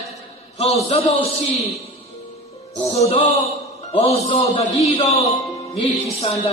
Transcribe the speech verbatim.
تازه باشید، خدا آزادگی را میپسندد.